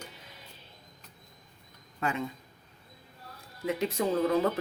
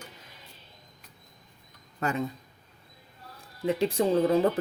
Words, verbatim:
பாருங்கள். இந்த டிப்ஸ் உங்களுக்கு ரொம்ப